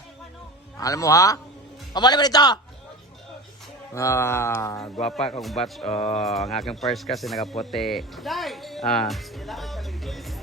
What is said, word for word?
Alam mo ha? Pamali ba dito? Ah, guwapa kong batch. Oh, ang aking first kasi nakaputi. Ah.